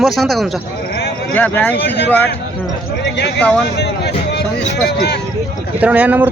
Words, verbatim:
Number सांगता का तुमचा? या ब्याऐंशी झिरो आठ सत्तावन्न सव्वीस पस्तीस. मित्रांनो या नंबर